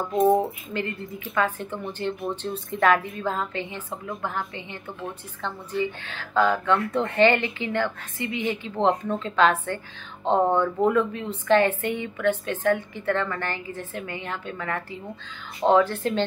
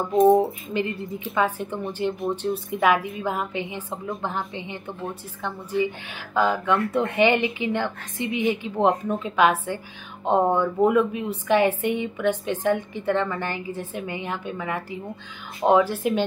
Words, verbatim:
वो मेरी दीदी के पास है तो मुझे बोझ, उसकी दादी भी वहाँ पे हैं, सब लोग वहाँ पे हैं, तो वो चीज़ का मुझे गम तो है लेकिन खुशी भी है कि वो अपनों के पास है और वो लोग भी उसका ऐसे ही पूरा स्पेशल की तरह मनाएंगे जैसे मैं यहाँ पे मनाती हूँ। और जैसे मैं